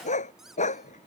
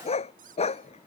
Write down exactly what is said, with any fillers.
(no speech)